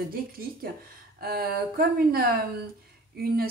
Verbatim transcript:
déclic, euh, comme une, une